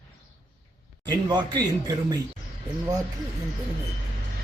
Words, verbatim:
என் வாக்கு என் பெருமை. என் வாக்கு என் பெருமை.